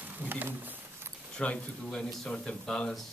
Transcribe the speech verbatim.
we didn't try to do any sort of balance